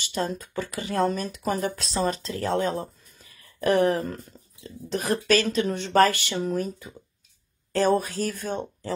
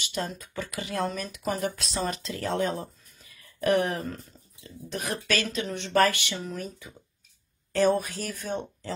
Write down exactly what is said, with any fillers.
bastante, porque realmente quando a pressão arterial ela uh, de repente nos baixa muito, é horrível, é